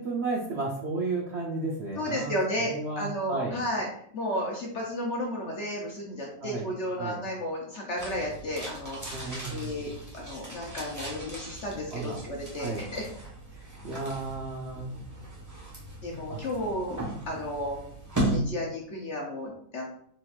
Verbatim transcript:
ぷんまえつって、ま、そういう感じですね。そうですよああ、そね。れはあのはい。はい。もう出発の諸々が全部済んじゃって、はい、搭乗のはい。案内もさんかいぐらいやって、あの、うん。ええ、あの、何回もお呼びしたんですけどってあ言われら、はて。い。いや。でも、今あ。日、あの、ベネチアに行くにはもう、だ